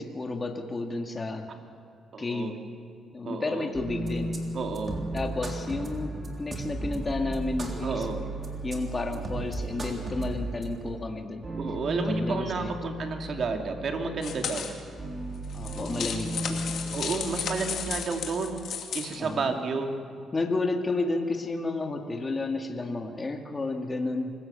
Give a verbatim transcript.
Puro bato po dun sa cave. Oo. Pero may Oo. tubig din. Oo. Tapos yung next na pinuntahan namin is Oo. yung parang falls and then tumalon-talon po kami dun. Oo, alam mo hindi pa ako Sobrang saya. nakakapunta ng Sagada, pero maganda daw. Opo, malamig. Oo, mas malamig nga daw dun kaysa sa Baguio. Nagulat kami dun kasi yung mga hotel wala na silang mga aircon, ganun.